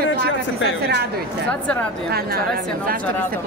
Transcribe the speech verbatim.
Sad se radujete. Sad se radujemo. Večeras je noć za radovanje.